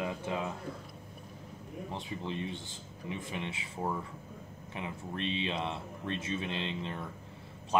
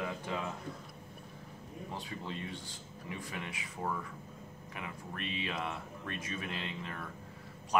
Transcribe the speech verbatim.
that uh, most people use New Finish for kind of re uh, rejuvenating their